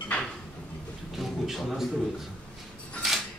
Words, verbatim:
Он хочет настроиться.